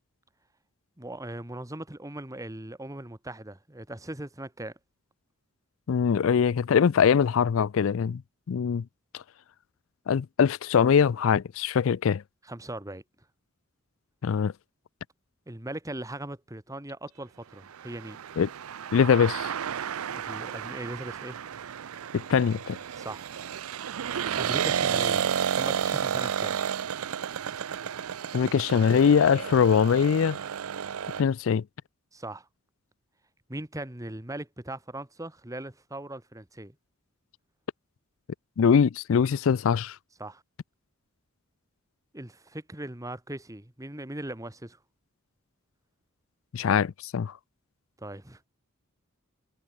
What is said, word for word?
م- آه، منظمة الأمم الم... الأمم المتحدة اتأسست سنة كام؟ مم، هي كانت تقريبا في أيام الحرب أو كده يعني. مم، ألف ألف تسعمية وحاجة بس مش فاكر كام. خمسة وأربعين. آه، الملكة اللي حكمت بريطانيا أطول فترة هي مين؟ إليزابيث ال- إليزابيث إيه؟ التانية التانية. صح. أمريكا الشمالية تم اكتشافها سنة كام؟ أمريكا الشمالية ألف وأربعمية اتنين وتسعين. صح. مين كان الملك بتاع فرنسا خلال الثورة الفرنسية؟ لويس لويس السادس عشر. صح. الفكر الماركسي مين مين اللي مؤسسه؟ مش عارف الصراحة. طيب.